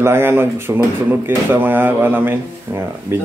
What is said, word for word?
Kailangan magsunod-sunod kayo sa mga ano namin, mga